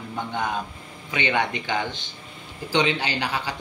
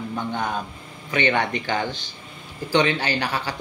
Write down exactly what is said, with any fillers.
mga free radicals. Ito rin ay nakakatulong